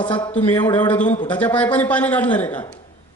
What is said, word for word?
तुम्ही एवढ्या एवढ्या दोन फुटाच्या पाईपाने पाणी काढणार आहे का?